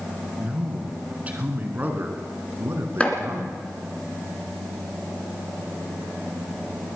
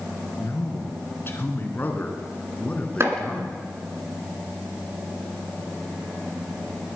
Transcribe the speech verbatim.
No, tell me, brother, what have they done?